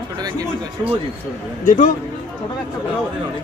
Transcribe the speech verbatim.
জেঠু